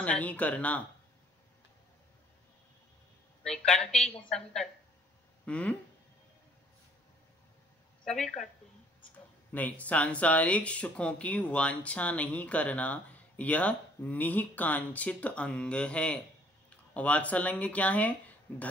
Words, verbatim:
नहीं करना नहीं करती है, सभी करते हम्म सभी करते हैं। नहीं, सांसारिक सुखों की वांछा नहीं करना यह निकांक्षित अंग है। और वात्सल्य अंग क्या है?